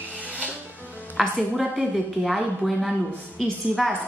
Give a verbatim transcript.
Asegúrate de que hay buena luz y si vas